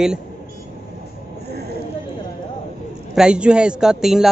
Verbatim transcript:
price जो है इसका तीन लाख